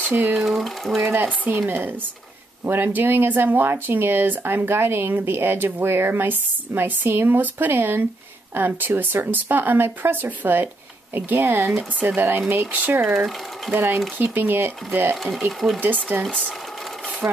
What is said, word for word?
to where that seam is. What I'm doing as I'm watching is I'm guiding the edge of where my, my seam was put in um, to a certain spot on my presser foot, again, so that I make sure that I'm keeping it the, an equal distance